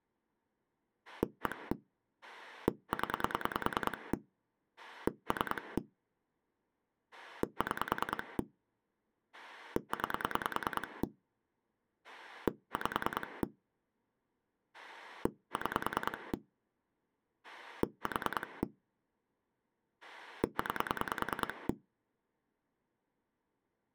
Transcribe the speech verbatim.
(no speech)